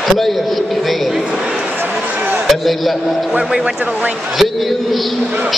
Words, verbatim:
Players came and they left. When we went to the link. Venues